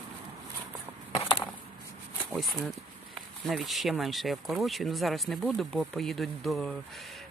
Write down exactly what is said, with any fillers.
Ось навіть ще менше я вкорочую. Ну зараз не буду, бо поїдуть до